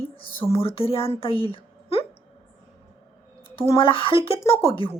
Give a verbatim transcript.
समोर तरी आणता येईल. तू मला हलकेत नको घेऊ.